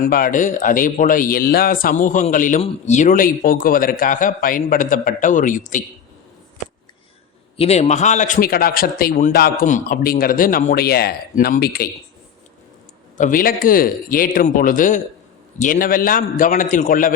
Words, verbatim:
பண்பாடு அதே போல எல்லா சமூகங்களிலும் இருளை போக்குவதற்காக பயன்படுத்தப்பட்ட ஒரு யுக்தி. இது மகாலட்சுமி கடாட்சத்தை உண்டாக்கும் அப்படிங்கிறது நம்முடைய நம்பிக்கை. இப்போ விளக்கு ஏற்றும் பொழுது என்னவெல்லாம் கவனத்தில் கொள்ள